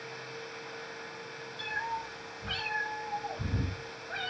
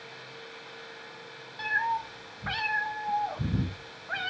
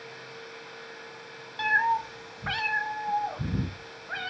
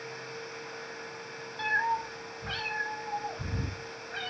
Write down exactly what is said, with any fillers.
(no speech)